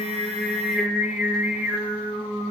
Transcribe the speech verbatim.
(no speech)